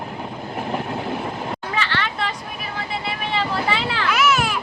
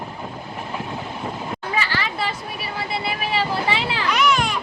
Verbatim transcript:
আমরা আর দশ মিনিটের মধ্যে নেমে যাবো, তাই না?